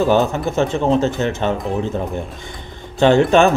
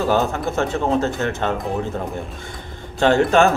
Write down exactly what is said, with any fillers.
가 삼겹살 찍어 먹을 때 제일 잘 어울리더라고요. 자, 일단